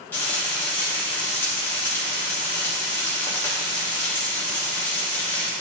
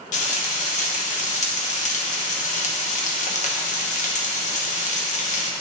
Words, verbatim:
(no speech)